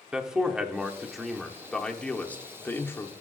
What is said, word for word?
That forehead marked the dreamer, the idealist, the introvert.